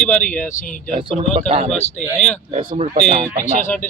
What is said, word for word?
ਵਾਰੀ ਹੈ ਅਸੀਂ ਜਲ ਪ੍ਰਵਾਹ ਕਰਨ ਵਾਸਤੇ ਆਏ ਆ ਤੇ ਪਿੱਛੇ ਸਾਡੇ